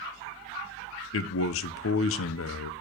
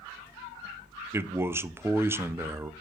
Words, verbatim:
It was a poisoned arrow.